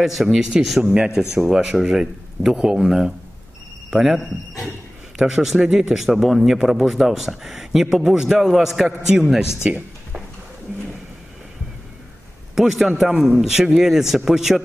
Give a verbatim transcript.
внести сумятицу в вашу жизнь духовную. Понятно? Так что следите, чтобы он не пробуждался, не побуждал вас к активности. Пусть он там шевелится, пусть что-то